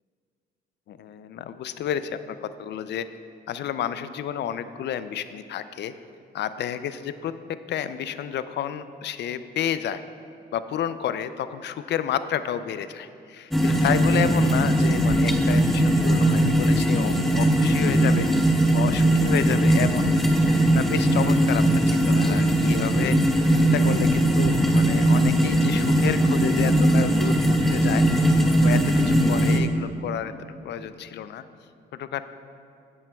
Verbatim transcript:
হ্যাঁ, না বুঝতে পেরেছি আপনার কথাগুলো যে আসলে মানুষের জীবনে অনেকগুলো অ্যাম্বিশনই থাকে। আর দেখা গেছে যে প্রত্যেকটা অ্যাম্বিশন যখন সে পেয়ে যায় বা পূরণ করে তখন সুখের মাত্রাটাও বেড়ে যায়। কিন্তু তাই বলে এমন না যে মানে একটা অ্যাম্বিশন পূরণ হয়নি বলে সে অ অখুশি হয়ে যাবে, অসুখী হয়ে যাবে এমন না। না বেশ চমৎকার আপনার চিন্তাধারা আরকি। এভাবে চিন্তা করলে কিন্তু মানে অনেকেই যে সুখের খোঁজে যে এতটা দূর ঘুরতে যায় বা এত কিছু করে এগুলো করার এতটা প্রয়োজন ছিল না। ছোটখাটো